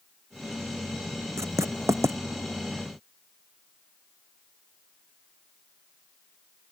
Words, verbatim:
(no speech)